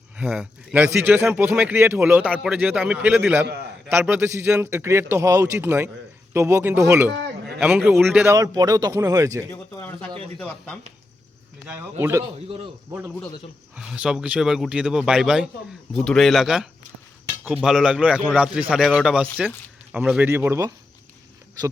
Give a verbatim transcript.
হ্যাঁ না সিচুয়েশন প্রথমে ক্রিয়েট হলো, তারপরে যেহেতু আমি ফেলে দিলাম, তারপরে তো সিচুয়েশন ক্রিয়েট তো হওয়া উচিত নয়, তবুও কিন্তু হলো। এমনকি উল্টে দেওয়ার পরেও তখন হয়েছে। উল্টে সব কিছু এবার গুটিয়ে দেবো। বাই বাই ভুতুরে এলাকা, খুব ভালো লাগলো। এখন রাত্রি সাড়ে এগারোটা বাজছে, আমরা বেরিয়ে পড়বো।